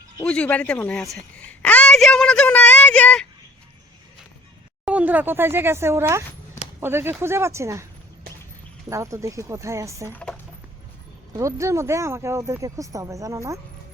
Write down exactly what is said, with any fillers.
উজুই বাড়িতে মনে আছে। এই যে মনে হচ্ছে না, এই যে বন্ধুরা কোথায় যে গেছে ওরা, ওদেরকে খুঁজে পাচ্ছি না। দাঁড়া তো দেখি কোথায় আছে। রোদ্রের মধ্যে আমাকে ওদেরকে খুঁজতে হবে, জানো না।